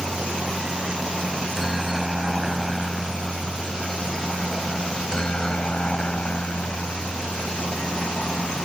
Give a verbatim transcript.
(no speech)